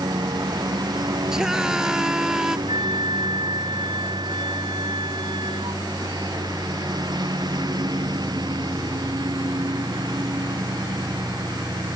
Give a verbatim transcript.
(no speech)